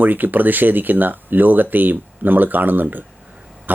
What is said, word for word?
മൊഴിക്ക് പ്രതിഷേധിക്കുന്ന ലോകത്തെയും നമ്മൾ കാണുന്നുണ്ട്.